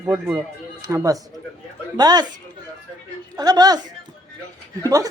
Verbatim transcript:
पोट पुढं. हां बस बस अगं बस बस